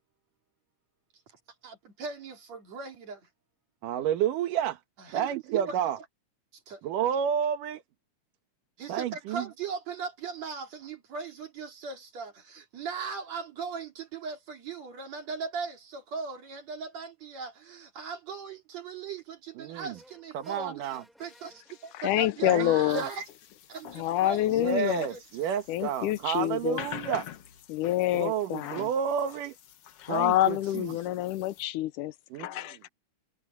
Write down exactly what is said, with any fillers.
I'm preparing you for greater. Hallelujah. Thank you, God. Glory. He said, Thank you. because you open up your mouth and you praise with your sister, now I'm going to do it for you. I'm going to release what you've been Mm. asking me Come for on now. because you open up Thank you, your Lord. mouth and you praise with your Hallelujah. Yes. sister. Yes, Thank God. you, Jesus. Hallelujah. Yes, Glory, God. glory. Thank you, Hallelujah. In the Jesus. name of Jesus. Mm.